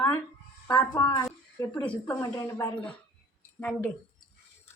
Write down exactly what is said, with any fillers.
பார்ப்போம் எப்படி சுத்தம் பண்ணுறேன்னு பாருங்கள். நண்டு